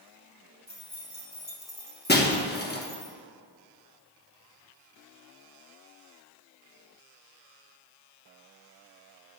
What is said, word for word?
(no speech)